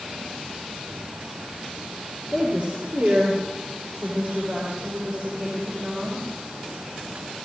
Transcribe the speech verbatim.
They disappear. So this was actually just a page, you know?